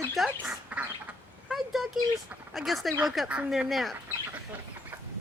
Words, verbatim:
The ducks? Hi, duckies. I guess they woke up from their nap.